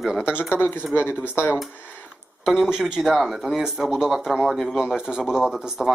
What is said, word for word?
Także kabelki sobie ładnie tu wystają. To nie musi być idealne, to nie jest obudowa, która ma ładnie wyglądać, to jest obudowa do testowania.